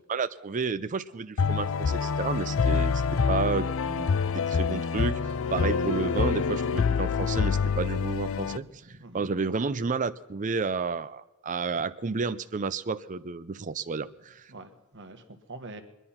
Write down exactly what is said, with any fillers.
Voilà, trouver... Des fois, je trouvais du fromage français, et cetera, mais c'était, c'était pas des très bons trucs. Pareil pour le vin, des fois, je trouvais du vin français, mais c'était pas du bon vin français. Enfin, j'avais vraiment du mal à trouver, à, à, à combler un petit peu ma soif de, de France, on va dire. Ouais, ouais, je comprends, mais...